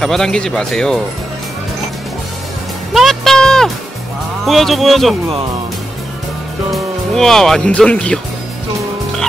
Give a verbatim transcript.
잡아당기지 마세요. 나왔다! 와, 보여줘 보여줘. 우와 완전 귀여워.